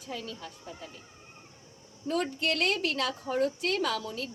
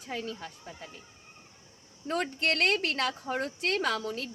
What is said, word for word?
Shiny হাসপাতালে। Note গেলে বিনা খরচে মামনির